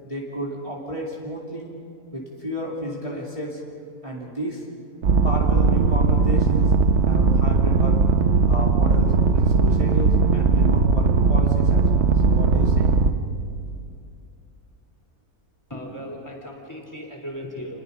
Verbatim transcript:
they could operate smoothly with fewer physical assets, and these parallel conversations around hybrid work uh, models, flexible schedules, and remote work policies as well. So, what do you say? Uh, well, I completely agree with you.